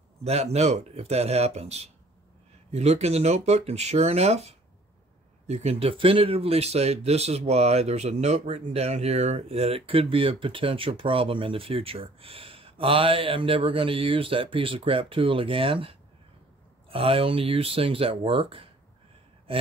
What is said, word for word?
that note if that happens. You look in the notebook and sure enough, you can definitively say this is why. There's a note written down here that it could be a potential problem in the future. I am never going to use that piece of crap tool again. I only use things that work.